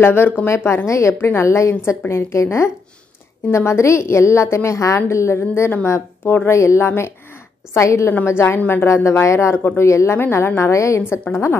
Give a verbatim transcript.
ஃப்ளவருக்குமே பாருங்கள் எப்படி நல்லா இன்சர்ட் பண்ணியிருக்கேன்னு. இந்த மாதிரி எல்லாத்தையுமே ஹேண்டிலிருந்து நம்ம போடுற எல்லாமே சைடில் நம்ம ஜாயின் பண்ணுற அந்த வயராக இருக்கட்டும் எல்லாமே நல்லா நிறையா இன்சர்ட் பண்ண தான்